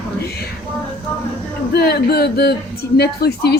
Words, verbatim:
The the the Netflix T V